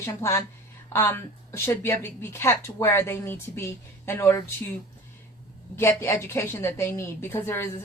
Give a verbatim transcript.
plan um, should be able to be kept where they need to be in order to get the education that they need, because there is